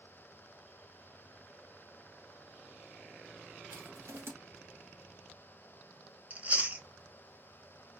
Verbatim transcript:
(no speech)